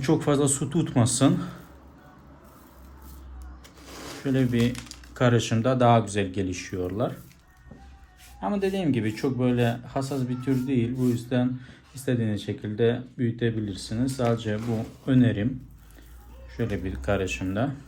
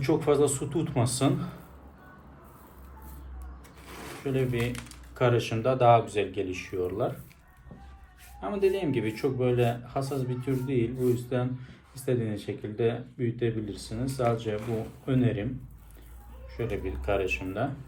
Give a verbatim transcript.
Çok fazla su tutmasın. Şöyle bir karışımda daha güzel gelişiyorlar. Ama dediğim gibi çok böyle hassas bir tür değil. Bu yüzden istediğiniz şekilde büyütebilirsiniz. Sadece bu önerim. Şöyle bir karışımda.